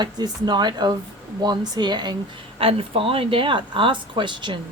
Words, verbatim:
like this Knight of Wands here, and and find out, ask questions.